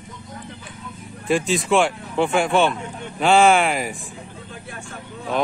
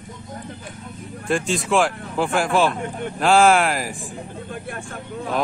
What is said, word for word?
thirty squat, perfect form. Nice.